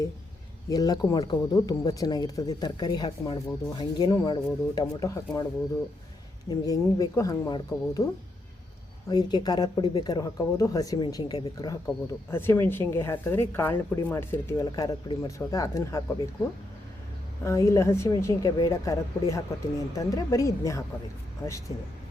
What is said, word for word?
ಎಲ್ಲಕ್ಕೂ ಮಾಡ್ಕೋಬೋದು. ತುಂಬ ಚೆನ್ನಾಗಿರ್ತದೆ. ತರಕಾರಿ ಹಾಕಿ ಮಾಡ್ಬೋದು, ಹಾಗೇನೂ ಮಾಡ್ಬೋದು, ಟೊಮೊಟೊ ಹಾಕಿ ಮಾಡ್ಬೋದು. ನಿಮ್ಗೆ ಹೆಂಗೆ ಬೇಕೋ ಹಂಗೆ ಮಾಡ್ಕೋಬೋದು. ಇದಕ್ಕೆ ಖಾರದ ಪುಡಿ ಬೇಕಾದ್ರೂ ಹಾಕೋಬೋದು, ಹಸಿಮೆಣ್ಸಿನ್ಕಾಯಿ ಬೇಕಾದ್ರೂ ಹಾಕೋಬೋದು. ಹಸಿಮೆಣ್ಸಿನ್ಕಾಯಿ ಹಾಕಿದ್ರೆ ಕಾಳಿನ ಪುಡಿ ಮಾಡಿಸಿರ್ತೀವಲ್ಲ ಖಾರದ ಪುಡಿ ಮಾಡಿಸುವಾಗ ಅದನ್ನು ಹಾಕೋಬೇಕು. ಇಲ್ಲ ಹಸಿಮೆಣ್ಸಿನ್ಕಾಯಿ ಬೇಡ ಖಾರದ ಪುಡಿ ಹಾಕೋತೀನಿ ಅಂತಂದರೆ ಬರೀ ಇದನ್ನೇ ಹಾಕೋಬೇಕು ಅಷ್ಟೇ.